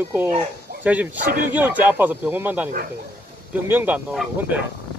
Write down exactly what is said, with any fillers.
있고 제가 지금 십일 개월째 아파서 병원만 다니고 있거든요. 병명도 안 나오고. 근데